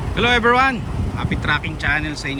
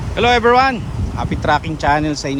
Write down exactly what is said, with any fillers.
Hello everyone! Happy Tracking Channel sa inyo.